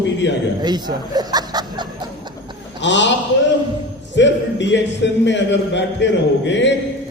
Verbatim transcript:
P दिया गया। आप सिर्फ डीएक्सएन में अगर बैठे रहोगे